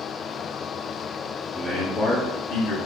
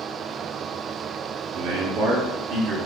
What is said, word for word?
Landmark, eager